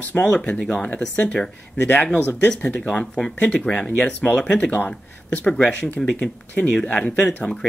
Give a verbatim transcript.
smaller pentagon at the center, and the diagonals of this pentagon form a pentagram and yet a smaller pentagon. This progression can be continued ad infinitum, creating